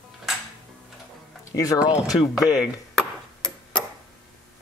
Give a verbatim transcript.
These are all too big.